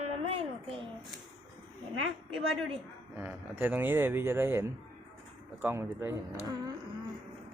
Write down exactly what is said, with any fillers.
มันไม่โอเคเห็นไหมพี่บอสดูดิอ่าเทตรงนี้เลยพี่จะได้เห็นกล้องมันจะได้เห็นนะ